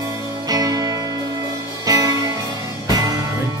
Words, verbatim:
(no speech)